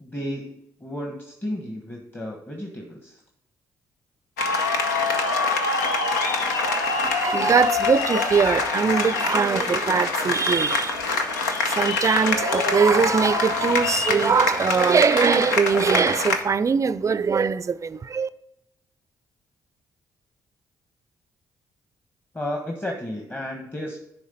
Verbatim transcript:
They weren't stingy with the vegetables. That's good to hear. I'm a big fan of prepared seafood. Sometimes uh, places make it too sweet, uh, too crazy. So finding a good one is a win. Uh, exactly, and there's